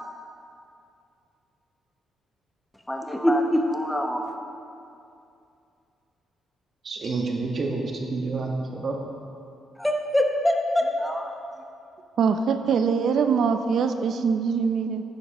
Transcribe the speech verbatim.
Pagi-pagi juga kok. Sing jujur sing jujur. آخه پلیر مافیاس بهش اینجوری میگه.